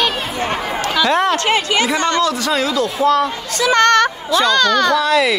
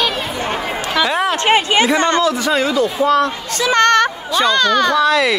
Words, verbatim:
哎，你看它帽子上有一朵花，是吗？小红花哎。